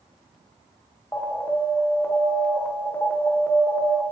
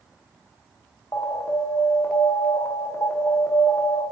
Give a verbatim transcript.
(no speech)